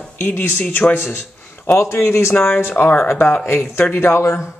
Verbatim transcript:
E D C Choices. All three of these knives are about a thirty dollar